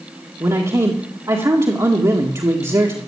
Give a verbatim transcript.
When I came, I found him unwilling to exert